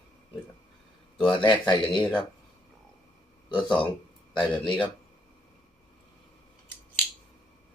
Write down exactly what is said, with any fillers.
ตัวแรกใส่อย่างนี้ครับตัวสองใส่แบบนี้ครับ